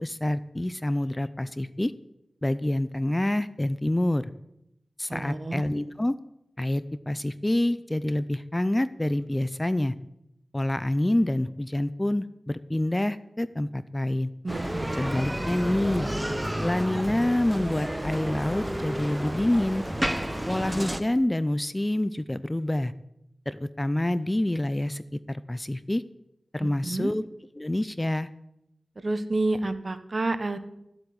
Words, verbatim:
besar di Samudra Pasifik, bagian tengah dan timur. Saat El Oh, Nino, air di Pasifik jadi lebih hangat dari biasanya. Pola angin dan hujan pun berpindah ke tempat lain. baik. Sebaliknya nih, La Nina membuat air laut jadi lebih dingin. Pola hujan dan musim juga berubah, terutama di wilayah sekitar Pasifik, Mhm. termasuk di Indonesia. Terus nih, apakah El